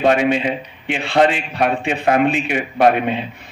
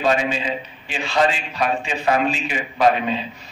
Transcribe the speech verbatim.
बारे में है, ये हर एक भारतीय फैमिली के बारे में है।